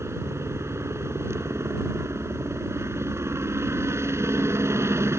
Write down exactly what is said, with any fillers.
(no speech)